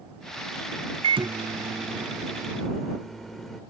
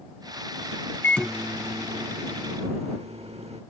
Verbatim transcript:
(no speech)